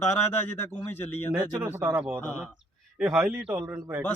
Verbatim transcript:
ਫਟਾਰਾ ਦਾ ਅਜੇ ਤੱਕ ਉਵੇਂ ਚੱਲੀ ਜਾਂਦਾ ਨੈਚੁਰਲ ਫਟਾਰਾ ਬਹੁਤ ਹੈ ਨਾ ਇਹ ਹਾਈਲੀ ਟੋਲਰੈਂਟ ਵੈਰਾਈਟੀ